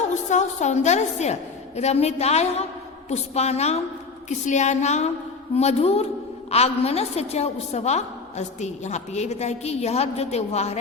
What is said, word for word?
उत्सव सौन्दर्यस्य रमणीयतायाः पुष्पाणां किसलयानां मधुर आगमनस्य च उत्सवः अस्ति। यहाँ पे ये बताया कि यह जो त्योहार है